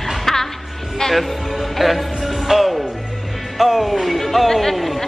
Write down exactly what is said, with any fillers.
I F F O. Oh, oh.